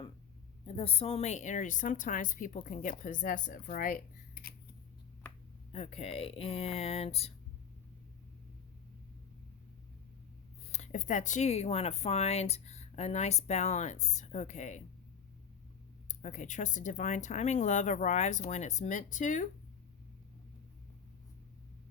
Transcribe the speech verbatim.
the soulmate energy. Sometimes people can get possessive, right? Okay, and if that's you, you want to find a nice balance. Okay. Okay, trust the divine timing. Love arrives when it's meant to.